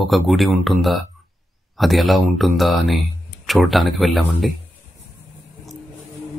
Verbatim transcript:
ఒక గుడి ఉంటుందా, అది ఎలా ఉంటుందా అని చూడటానికి వెళ్ళామండి.